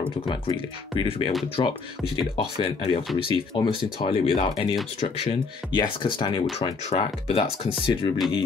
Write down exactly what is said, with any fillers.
We're talking about Grealish. Grealish will be able to drop, which he did often, and be able to receive almost entirely without any obstruction. Yes, Castagna will try and track, but that's considerably